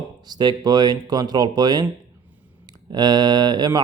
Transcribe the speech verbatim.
ستيك بوينت كنترول بوينت.